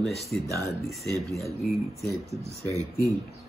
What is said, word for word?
honestidade sempre ali, sempre tudo certinho.